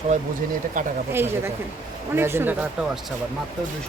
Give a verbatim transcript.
সবাই বুঝে নিয়ে এটা কাটা কাপড়। এই যে দেখেন অনেক সুন্দর কাটাও আসছে আবার মাত্র দুশো